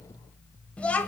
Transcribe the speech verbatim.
Yes.